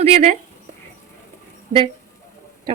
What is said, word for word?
দিয়ে দে দে